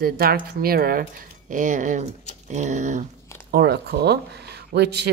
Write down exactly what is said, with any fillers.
the Dark Mirror uh, uh, oracle, which